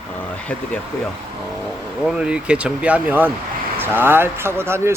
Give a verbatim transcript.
어, 해드렸고요. 어, 오늘 이렇게 정비하면 잘 타고 다닐